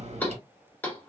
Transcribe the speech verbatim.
(no speech)